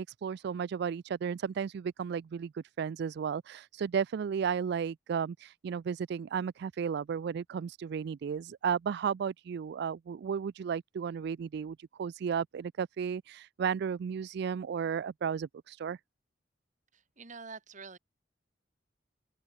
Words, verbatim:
explore so much about each other, and sometimes we become like really good friends as well. So definitely I like um, you know visiting. I'm a cafe lover when it comes to rainy days. Uh, but how about you? Uh, w- what would you like to do on a rainy day? Would you cozy up in a cafe, wander a museum, or a browse a bookstore? You know, that's really